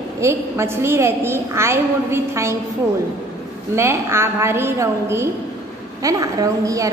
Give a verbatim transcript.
एक मछली रहती, आई वुड बी थैंकफुल, मैं आभारी रहूँगी, है ना, रहूँगी या